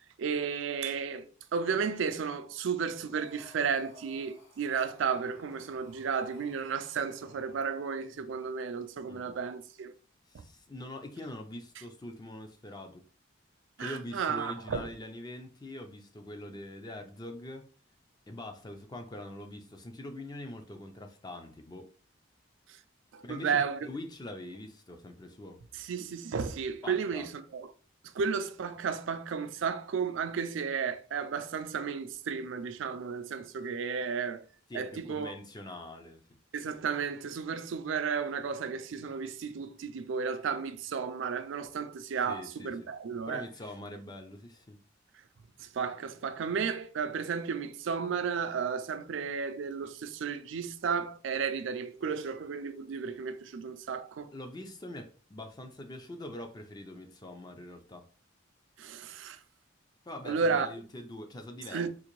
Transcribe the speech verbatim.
E ovviamente sono super super differenti in realtà per come sono girati, quindi non ha senso fare paragoni secondo me, non so come la pensi. Non ho, e che io non ho visto quest'ultimo Nosferatu. Io ho visto ah. l'originale degli anni venti, ho visto quello di Herzog e basta, questo qua ancora non l'ho visto. Ho sentito opinioni molto contrastanti, boh. Ma invece The Witch l'avevi visto, sempre suo? Sì, sì, sì, sì, quelli me li sono... Quello spacca spacca un sacco, anche se è, è abbastanza mainstream, diciamo, nel senso che è, sì, è, è tipo convenzionale. Sì. Esattamente, super super una cosa che si sono visti tutti, tipo in realtà Midsommar, nonostante sia sì, super sì, bello. Sì. Eh. Midsommar è bello, sì, sì. Spacca, spacca. A me, per esempio, Midsommar, uh, sempre dello stesso regista, è Hereditary. Quello ce l'ho proprio in D V D perché mi è piaciuto un sacco. L'ho visto, mi è abbastanza piaciuto, però ho preferito Midsommar in realtà. Vabbè, allora, tutti e due, cioè sono diversi.